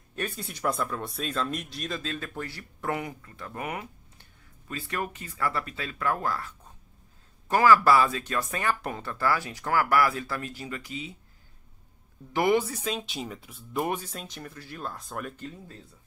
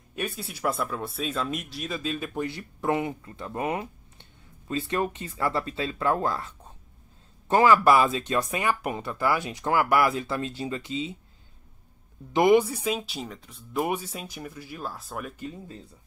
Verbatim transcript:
Eu esqueci de passar para vocês a medida dele depois de pronto, tá bom? Por isso que eu quis adaptar ele para o arco. Com a base aqui, ó, sem a ponta, tá, gente? Com a base ele tá medindo aqui doze centímetros. doze centímetros de laço. Olha que lindeza.